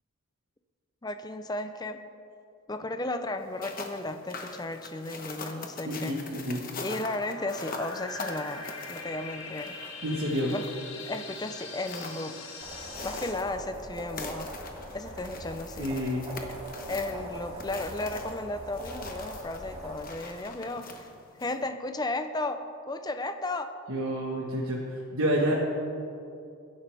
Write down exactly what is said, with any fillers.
Joaquín, ¿sabes qué? Me acuerdo que la otra vez me recomendaste escuchar Chill de Luna, no sé qué. Ujú, ujú. Y la verdad estoy así, obsesionada, no te voy a mentir. ¿En serio? Tipo, escucho así en loop. Más que nada ese Tree Moda. Ese estoy escuchando así. Eh, En loop. Le, le recomendé a todos mis amigos en Francia y todo. Yo dije, Dios mío, gente, escuchen esto, escuchen esto. yo, yo, yo, yo allá